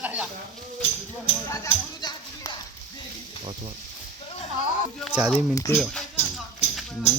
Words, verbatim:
ଚାରି ମିନିଟ୍